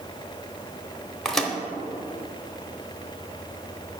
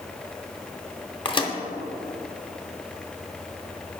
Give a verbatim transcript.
(no speech)